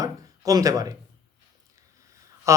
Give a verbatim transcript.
কমতে পারে।